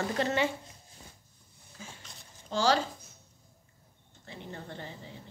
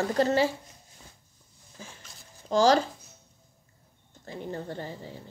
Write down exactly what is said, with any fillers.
बंद करना है और पता नहीं नज़र आएगा या नहीं।